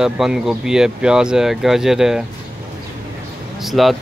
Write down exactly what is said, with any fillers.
बंद गोभी है, प्याज है, गाजर है, सलाद